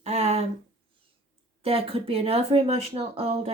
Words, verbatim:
Um, there could be an over-emotional older